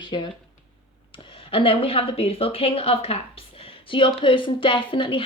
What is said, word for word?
here. And then we have the beautiful King of Cups. So your person definitely